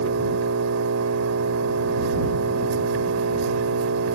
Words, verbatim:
(no speech)